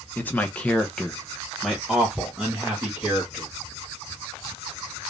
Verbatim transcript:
It's my character. My awful, unhappy character.